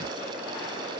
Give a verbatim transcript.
(no speech)